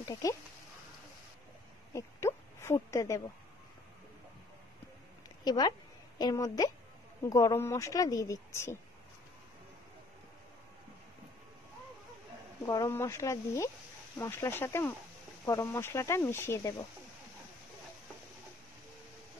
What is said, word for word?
এটাকে একটু ফুটতে দেব। এবার এর মধ্যে গরম মশলা দিয়ে দিচ্ছি। গরম মশলা দিয়ে মশলার সাথে গরম মশলাটা মিশিয়ে দেব।